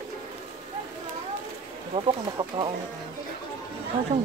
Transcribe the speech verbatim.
Berapa kamu kakak om? Macam